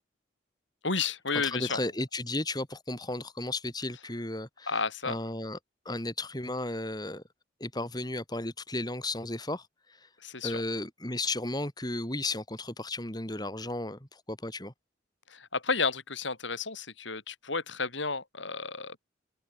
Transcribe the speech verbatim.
Oui, oui, En oui, train bien sûr. d'être é étudié, tu vois? Pour comprendre comment se fait-il que, heu, Ah ça, un un être humain, heu, est parvenu à parler toutes les langues sans effort. c'est sûr. Heu, mais sûrement que oui, si en contrepartie on me donne de l'argent, heu, pourquoi pas, tu vois? Après, il y a un truc aussi intéressant, c'est que tu pourrais très bien, heu